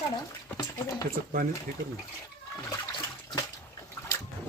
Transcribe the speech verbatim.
त्याच्यात पाणी हे कर ना.